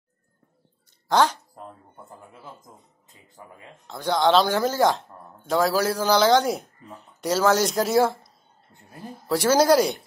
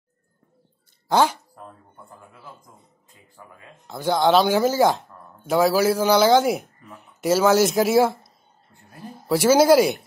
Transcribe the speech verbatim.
हाँ पता लगा तो ठीक सा लगे। अब से आराम से मिल गया। हाँ। दवाई गोली तो ना लगा दी? टेल मालिश करियो? कुछ भी नहीं, कुछ भी नहीं करी।